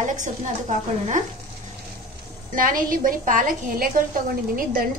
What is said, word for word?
ಪಾಲಕ್ ಸೊಪ್ಪನ್ನ ಅದಕ್ಕೆ ಹಾಕೊಳ್ಳೋಣ. ನಾನಿಲ್ಲಿ ಬರೀ ಪಾಲಕ್ ಎಲೆಗಳು ತಗೊಂಡಿದ್ದೀನಿ, ದಂಡ